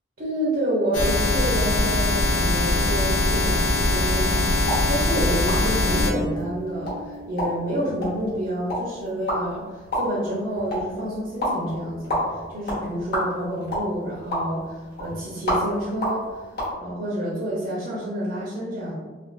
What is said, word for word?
对对对，我是的话，呃，每周去两次健身房，但是我的仪式挺简单的，也没有什么目标，就是为了做完之后就是放松心情这样子。就是比如说跑跑步，然后呃骑骑自行车，呃或者做一下上身的拉伸这样。